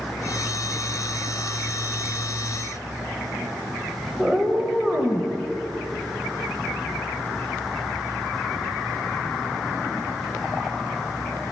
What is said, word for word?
(no speech)